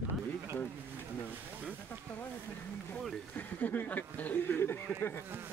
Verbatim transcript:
Видишь, она...